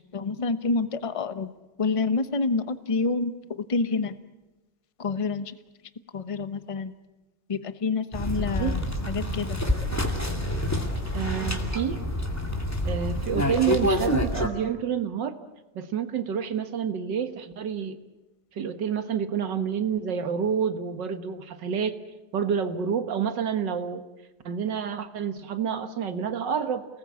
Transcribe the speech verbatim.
لو مثلا في منطقة أقرب، ولا مثلا نقضي يوم في أوتيل هنا في القاهرة، نشوف أوتيل في القاهرة مثلا بيبقى فيه ناس عاملة حاجات كده. آه في آه في اوتيل مش مثلا شرط تقضي يوم طول النهار، بس ممكن تروحي مثلا بالليل تحضري في الاوتيل. مثلا بيكونوا عاملين زي عروض وبرده حفلات، برده لو جروب، او مثلا لو عندنا واحده من صحابنا اصلا عيد ميلادها قرب،